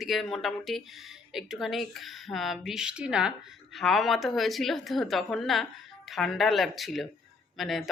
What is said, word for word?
থেকে মোটামুটি একটুখানি বৃষ্টি না হাওয়া মতো হয়েছিল, তো তখন না ঠান্ডা লাগছিল, মানে